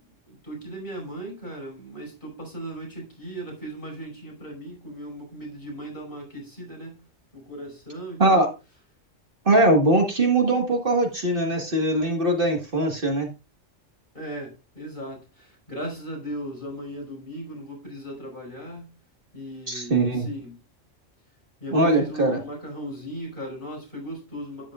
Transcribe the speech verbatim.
Tô aqui na minha mãe, cara, mas tô passando a noite aqui. Ela fez uma jantinha pra mim, comi uma comida de mãe, dar uma aquecida, né? No coração e tal. Ah, ah, é, o bom é que mudou um pouco a rotina, né? Você lembrou da infância, né? É, exato. Graças a Deus, amanhã é domingo, não vou precisar trabalhar. E, Sim. assim, minha mãe Olha, fez um cara, macarrãozinho, cara. Nossa, foi gostoso.